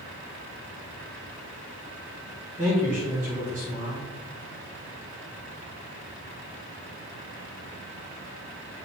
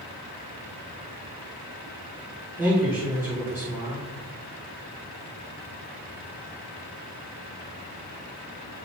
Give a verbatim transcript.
Thank you, she answered with a smile.